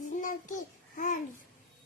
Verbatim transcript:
Snooky hands.